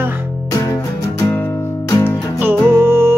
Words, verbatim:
Oh.